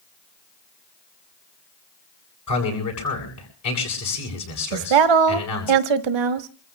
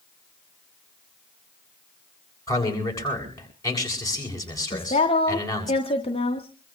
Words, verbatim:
Carlini returned, anxious to see his mistress, Is that all? and announced, answered the mouse.